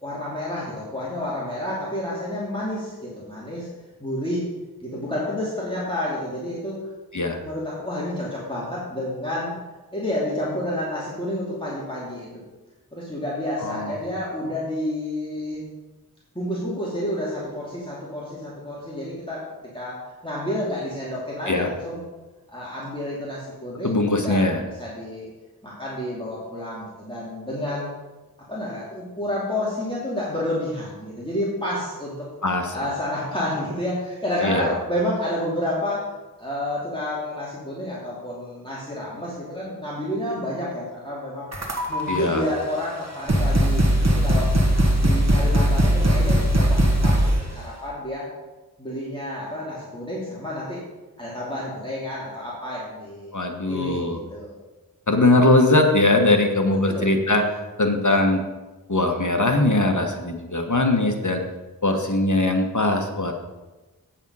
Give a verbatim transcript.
warna merah gitu, kuahnya warna merah tapi rasanya manis gitu, manis, gurih gitu, bukan pedas ternyata gitu. Jadi itu yeah. menurut aku wah ini cocok banget dengan ini ya, dicampur dengan nasi kuning untuk pagi-pagi itu. Terus juga biasanya oh. dia udah dibungkus-bungkus, jadi udah satu porsi, satu porsi, satu porsi. Jadi kita ketika ngambil nggak disendokin lagi, yeah. langsung uh, ambil itu nasi kuning, bungkusnya bisa dimakan, dibawa pulang gitu. Dan dengan apa namanya ukuran porsinya tuh nggak berlebihan gitu, jadi pas untuk pas. Uh, sarapan gitu ya. Kadang-kadang yeah. memang ada beberapa uh, tukang nasi kuning ataupun nasi rames gitu kan ngambilnya banyak ya, karena memang mungkin yeah. biar orang tertarik lagi kalau di hari makan itu kayaknya sarapan dia belinya apa nasi kuning sama nanti ada tambahan gorengan atau apa yang di Waduh, gitu. Terdengar lezat ya dari kamu bercerita tentang buah merahnya, rasanya juga manis dan porsinya yang pas. Wah,